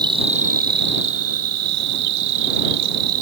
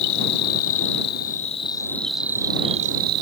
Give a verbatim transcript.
(no speech)